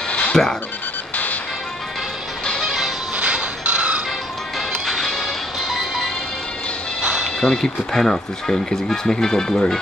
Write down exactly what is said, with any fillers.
battle. I'm trying to keep the pen off the screen because it keeps making it go blurry.